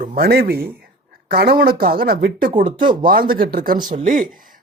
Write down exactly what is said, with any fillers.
ஒரு மனைவி கணவனுக்காக நான் விட்டு கொடுத்து வாழ்ந்துகிட்டு இருக்கேன்னு சொல்லி